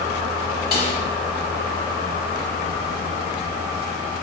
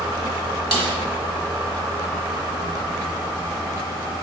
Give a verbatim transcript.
(no speech)